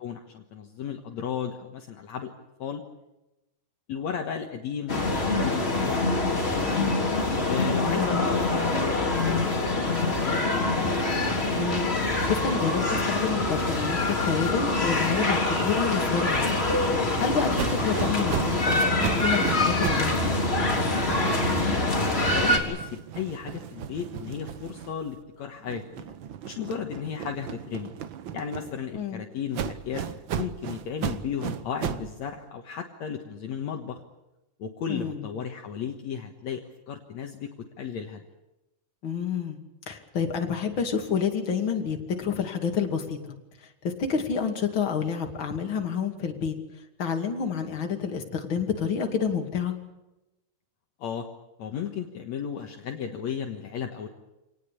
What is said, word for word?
تليفون عشان تنظّمي الأدراج أو مثلًا ألعاب الأطفال، الورق بقى القديم ولو عايزة بتقدر تستخدم البطاريات الطويلة والألعاب الكبيرة للصور الأصلية. هل بقى في فكرة تانية مختلفة تستخدميها للحاجات اللي بُصّي، أي حاجة في البيت إن هي فرصة لابتكار حاجة، مش مجرد إن هي حاجة هتترمي، يعني مثلًا إمم. الكراتين والأكياس ممكن يتعمل بيهم قواعد للزرع أو حتى لتنظيم المطبخ، وكل ما إمم. تدوّري حواليكِ هتلاقي أفكار تناسبِك وتقلل الهدر. إمم. طيب أنا باحب أشوف ولادي دايمًا بيبتكروا في الحاجات البسيطة، تفتكر في أنشطة أو لعب أعملها معاهم في البيت تعلّمهم عن إعادة الاستخدام بطريقة كده ممتعة؟ آه، هو ممكن تعملوا أشغال يدوية من العلب أو